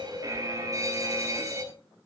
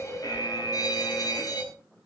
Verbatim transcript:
(no speech)